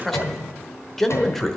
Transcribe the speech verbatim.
trust me. Genuine truth.